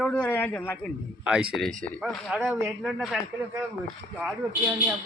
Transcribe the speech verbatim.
അത് ശരി ശരി.